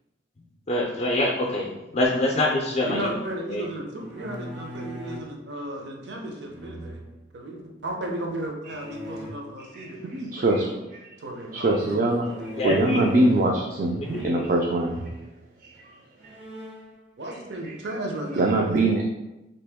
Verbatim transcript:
Right, right, yeah, okay. Let's let's not disrespect We my gotta compare the Eagles okay? and the Super. We gotta uh, pay the Eagles in the uh, in the championship if anything. Because we, I don't think we're gonna be able to have close enough uh, seasons to beat Sure, Ravens toward the uh, sure. So toward the y'all, uh, so Yeah. y'all not beating Washington in the first round. Washington trash right Y'all now. not beating it.